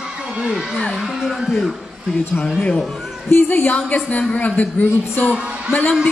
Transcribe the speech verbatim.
형들한테 되게 잘해요. He's the youngest member of the group, so malambing